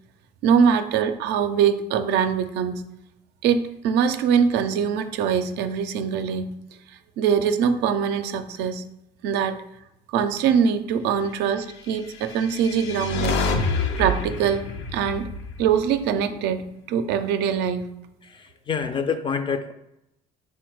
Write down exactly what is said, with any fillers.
No matter how big a brand becomes, it must win consumer choice every single day. There is no permanent success. That constant need to earn trust keeps F M C G grounded, practical, and closely connected to everyday life. Yeah, another point that